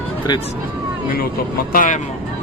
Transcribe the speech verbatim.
тридцять минут обмотаємо.